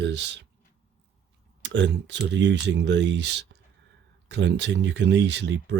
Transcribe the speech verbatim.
and sort of using these clamped in, you can easily bring